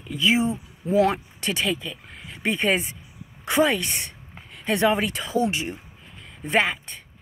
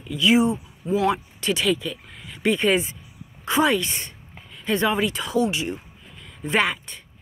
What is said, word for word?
you want to take it. Because Christ has already told you that